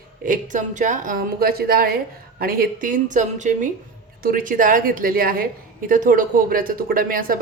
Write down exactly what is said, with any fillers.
एक चमचा मुगाची डाळ आहे आणि हे तीन चमचे मी तुरीची डाळ घेतलेली आहे. इथं थोडं खोबऱ्याचा तुकडा मी असा